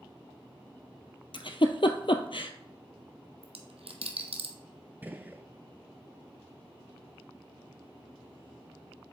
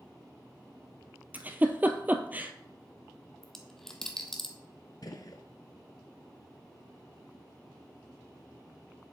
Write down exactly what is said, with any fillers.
(no speech)